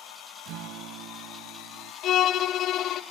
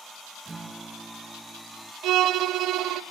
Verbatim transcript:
(no speech)